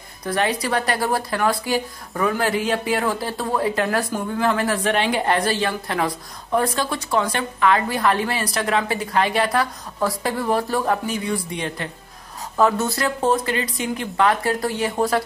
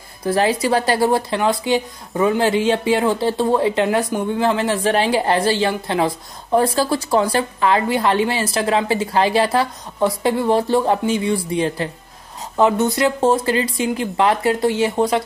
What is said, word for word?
तो जाहिर सी बात है अगर वो थेनोस के रोल में रीअपियर होते हैं तो वो इटर्नल्स मूवी में हमें नजर आएंगे एज ए यंग थेनोस। और इसका कुछ कॉन्सेप्ट आर्ट भी हाल ही में इंस्टाग्राम पे दिखाया गया था और उस पर भी बहुत लोग अपनी व्यूज दिए थे। और दूसरे पोस्ट क्रेडिट सीन की बात करें तो ये हो सकता